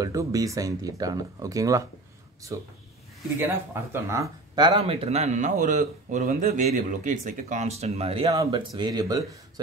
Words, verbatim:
equal to b sin theta னு ஓகேங்களா so இதுக்கு என்ன அர்த்தம்னா parameter னா என்னன்னா ஒரு ஒரு வந்து variable okay it's like a constant மாதிரி ஆனா பட்ஸ் வேரியபிள்